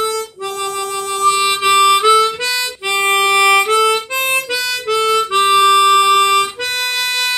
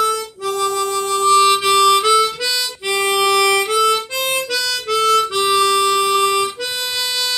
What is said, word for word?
(no speech)